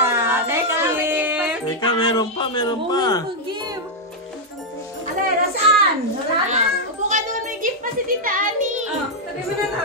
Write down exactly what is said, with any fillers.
Ah, thank you. Teka, meron pa, meron pa. Ale, nasaan? Wala na. Upo ka doon, may gift pa si Tita Ani. Oh, sabi mo na.